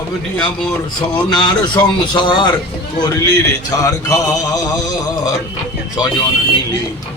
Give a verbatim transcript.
মোর সোনার সংসার করলি রে ছাড়খার, স্বজন মিলি